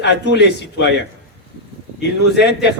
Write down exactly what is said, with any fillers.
à tous les citoyens. Il nous est interdit